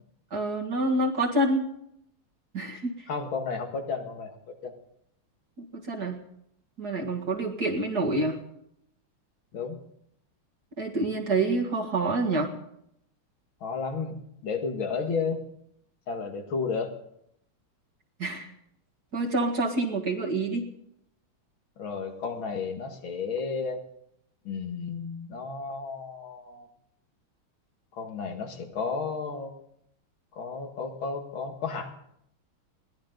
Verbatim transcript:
Ờ, nó nó có chân. Không, con này không có chân, con này không có chân. Không có chân à? Mà lại còn có điều kiện mới nổi à? Đúng. Ê, tự nhiên thấy khó khó rồi nhở. Khó lắm, để tôi gỡ chứ, sao lại để thua được. Thôi cho cho xin một cái gợi ý đi. Rồi con này nó sẽ ừm, nó con này nó sẽ có có có có có có hạt.